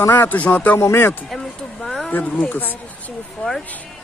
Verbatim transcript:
Campeonato, João, até o momento? É muito bom, Pedro Lucas. Tem vários times fortes.